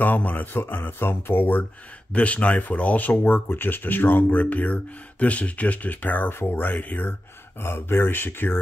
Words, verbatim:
thumb on a, th on a thumb forward. This knife would also work with just a strong grip here. This is just as powerful right here. Uh, very secure.